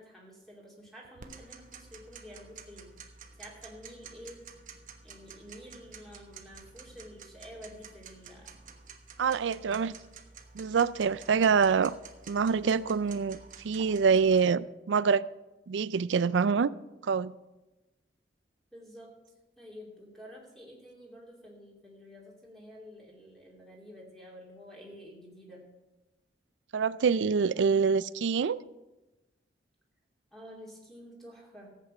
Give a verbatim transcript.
اتحمست له، بس مش عارفه ممكن هنا في مصر يكونوا بيعملوه فين. انت عارفه النيل ايه؟ يعني النيل ما ما فيهوش الشقاوه دي في ال اه لا هي بتبقى محت... بالظبط، هي محتاجة نهر كده يكون فيه زي مجرى بيجري كده، فاهمة؟ قوي. بالظبط. طيب جربتي ايه تاني برضو في ال... في الرياضات اللي هي ال... ال- الغريبه دي، او اللي هو ايه الجديده؟ جربت ال... ال- السكينج. اه السكينج تحفه.